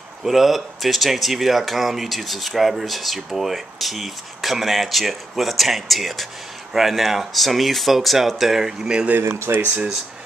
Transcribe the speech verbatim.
What up, fish tank T V dot com YouTube subscribers? It's your boy Keith coming at you with a tank tip. Right now, some of you folks out there, you may live in places